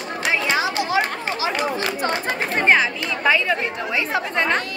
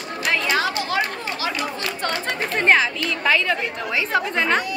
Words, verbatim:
यहाँ अब अर्को अर्को जुन चल्छ त्यसैले हामी बाहिर भेटौँ है सबैजना।